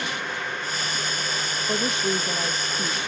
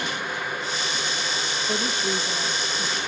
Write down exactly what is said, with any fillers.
For this reason I speak.